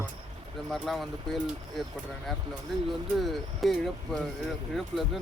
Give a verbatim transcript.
போகணும். இது மாதிரிலாம் வந்து புயல் ஏற்படுற நேரத்தில் வந்து இது வந்து இழப்பு இழப்புலேருந்து